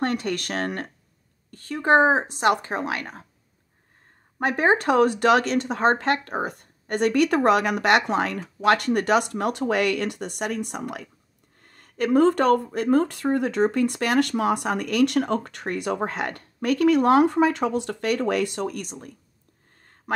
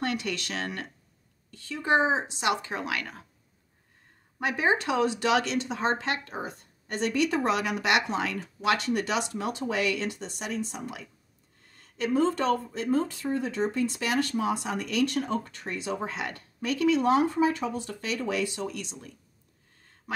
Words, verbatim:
Plantation, Huger, South Carolina. My bare toes dug into the hard-packed earth as I beat the rug on the back line, watching the dust melt away into the setting sunlight. It moved over, it moved through the drooping Spanish moss on the ancient oak trees overhead, making me long for my troubles to fade away so easily.